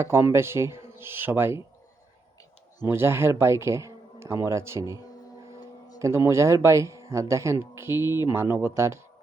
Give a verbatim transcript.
কম বেশি সবাই মুজাহের ভাইকে আমরা চিনি, কিন্তু মুজাহের ভাই দেখেন কি মানবতার